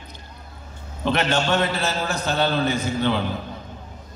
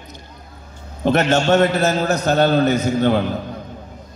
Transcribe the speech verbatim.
ఒక డబ్బా పెట్టడానికి కూడా స్థలాలు ఉండేవి సికింద్రాబాద్లో.